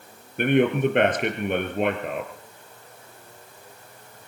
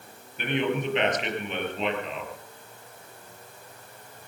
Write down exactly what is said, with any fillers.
Then he opened the basket and let his wife out.